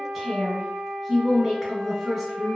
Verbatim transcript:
care he will make of the first room.